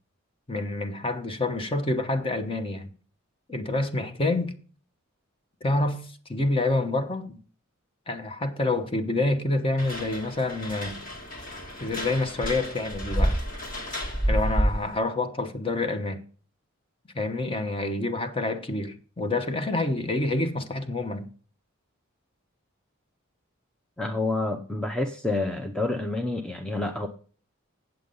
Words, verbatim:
من من حد شرط، مش شرط يبقى حد ألماني يعني. أنت بس محتاج تعرف تجيب لعيبة من بره. آه، حتى لو في البداية كده تعمل زي مثلا آه، زي زي ما السعودية بتعمل دلوقتي. لو أنا ه- هروح بطل في الدوري الألماني، فاهمني؟ يعني هيجيبوا حتى لعيب كبير، وده في الآخر هي- هيجي هيجي في مصلحتهم هم يعني. هو بحس الدوري الألماني يعني لا هو